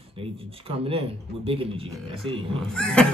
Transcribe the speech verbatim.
They just coming in with big energy. That's it.